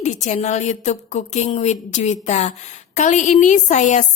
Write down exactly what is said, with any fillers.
di channel YouTube Cooking with Juwita. Kali ini saya